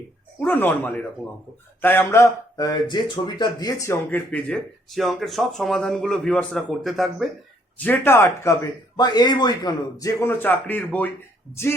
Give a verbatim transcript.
পুরো নর্মাল এরকম অঙ্ক। তাই আমরা যে ছবিটা দিয়েছি অঙ্কের পেজে, সেই অঙ্কের সব সমাধানগুলো ভিউয়ার্সরা করতে থাকবে। যেটা আটকাবে বা এই বই কেন, যে কোনো চাকরির বই, যে